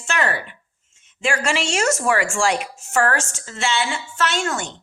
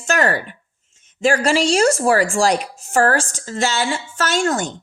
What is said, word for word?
third. They're going to use words like first, then, finally.